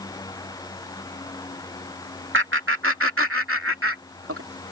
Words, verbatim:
Okay.